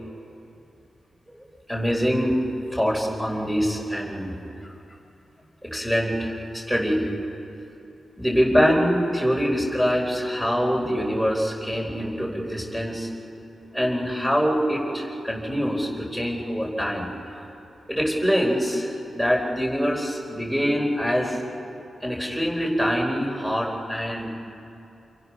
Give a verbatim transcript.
amazing thoughts on this and excellent study. The Big Bang theory describes how the universe came into existence and how it continues to change over time. It explains that the universe began as an extremely tiny hot and